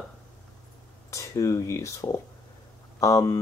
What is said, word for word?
too useful. Um,